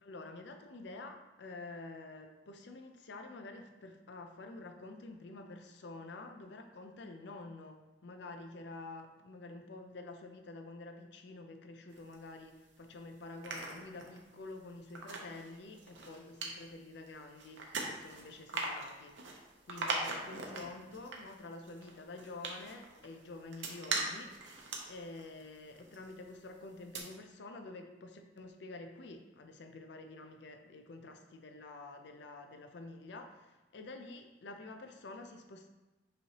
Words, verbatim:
Allora, mi hai dato un'idea, eh, possiamo iniziare magari a, per- a fare un racconto in prima persona dove racconta il nonno, magari che era magari un po' della sua vita da quando era piccino, che è cresciuto magari, facciamo il paragone, lui da piccolo con i suoi fratelli e poi questi fratelli da grandi che sono invece separati. Quindi un confronto, no, tra la sua vita da giovane e i giovani di oggi e, e tramite questo racconto in prima persona dove possiamo spiegare qui ad esempio le varie dinamiche e i contrasti della, della- della famiglia e da lì la prima persona si sposta